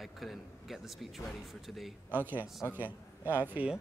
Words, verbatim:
I couldn't get the speech ready for today. Okay, so. okay. Yeah, I feel you.